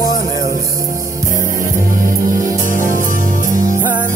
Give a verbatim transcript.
one else.